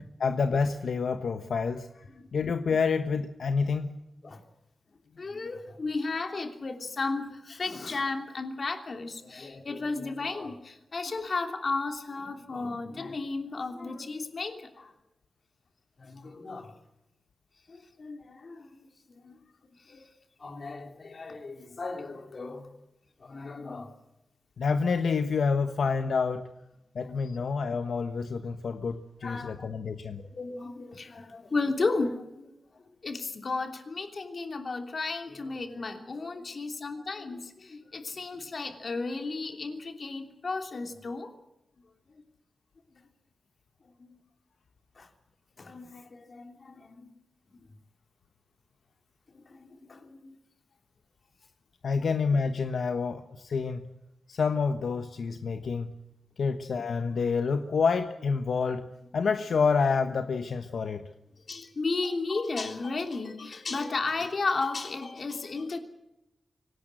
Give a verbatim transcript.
have the best flavor profiles. Did you pair it with anything? Mm, we had it with some fig jam and crackers. It was divine. I shall have asked her for the name of the cheesemaker. Definitely, if you ever find out, let me know. I am always looking for good cheese recommendation. Will do. It's got me thinking about trying to make my own cheese sometimes. It seems like a really intricate process, though. I can imagine I've seen some of those cheese making kits and they look quite involved. I'm not sure I have the patience for it. Me neither, really. But the idea of it is inter-